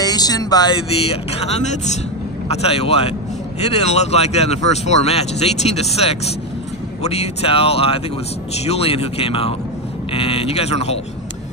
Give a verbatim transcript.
By the Comets, I'll tell you what, it didn't look like that in the first four matches. eighteen to six. What do you tell? Uh, I think it was Julian who came out, and you guys are in a hole.